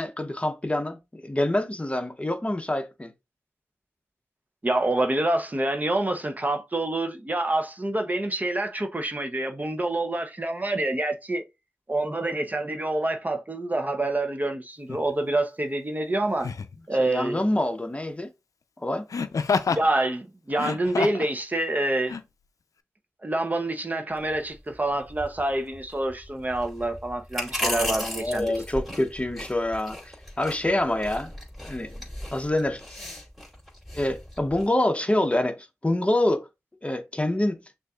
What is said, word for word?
bir kamp planı. Gelmez misin sen? Yok mu müsaitliğin? Ya olabilir aslında ya niye olmasın kampta olur. Ya aslında benim şeyler çok hoşuma gidiyor ya bungalovlar falan var ya gerçi onda da geçen de bir olay patladı da haberlerde görmüşsündür. O da biraz tedirgin ediyor ama e, Yangın mı oldu? Neydi olay? ya yangın değil de işte e, lambanın içinden kamera çıktı falan filan sahibini soruşturmaya aldılar falan filan bir şeyler vardı geçen de. Çok kötüymüş o ya. Abi şey ama ya hani nasıl denir? E, bungalov şey oluyor yani bungalov e, kendin